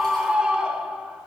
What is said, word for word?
(no speech)